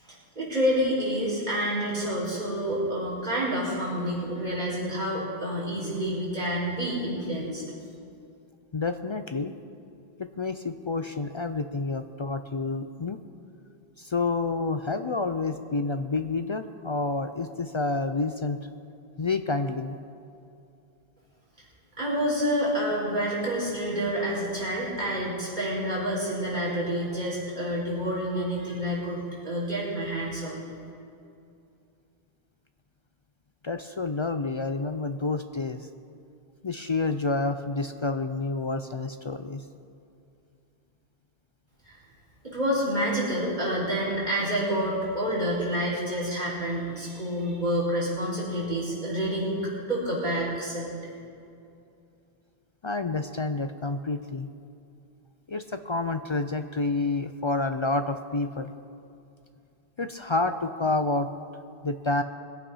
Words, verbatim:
It really is, and it's also uh, kind of humbling realizing how uh, easily we can be influenced. Definitely, it makes you question everything you have taught you knew. So, have you always been a big eater, or is this a recent rekindling? I was a, a voracious reader as a child. I'd spend hours in the library just uh, devouring anything I could uh, get my hands on. That's so lovely. I remember those days. The sheer joy of discovering new worlds and stories. It was magical. Uh, then, as I got older, life just happened school, work, responsibilities. Reading took a back seat. I understand that completely. It's a common trajectory for a lot of people. It's hard to carve out the time